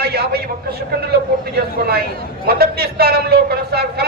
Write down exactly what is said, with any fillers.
యాభై ఒక్క సెకండ్లలో పూర్తి చేసుకున్నాయి. మొదటి స్థానంలో కొనసాగుతున్న